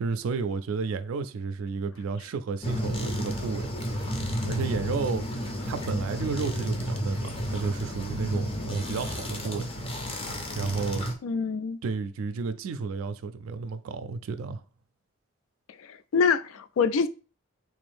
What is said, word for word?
就是所以我觉得眼肉其实是一个比较适合新手的一个部位，而且眼肉它本来这个肉质就比较嫩嘛，它就是属于那种比较好的部位，然后嗯，对于这个技术的要求就没有那么高，我觉得啊。那我之